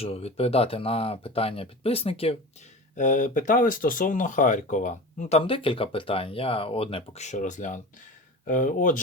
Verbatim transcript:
відповідати на питання підписників. Питали стосовно Харкова. Ну, там декілька питань, я одне поки що розгляну. Отже,